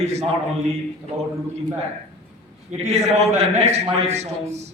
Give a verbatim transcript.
It is not only about looking back. It is about the next milestones